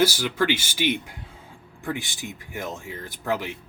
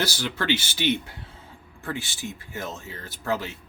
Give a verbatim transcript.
This is a pretty steep, pretty steep hill here. It's probably